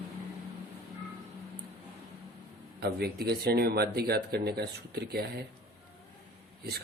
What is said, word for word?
अब व्यक्तिगत श्रेणी में माध्यिक ज्ञात करने का सूत्र क्या है?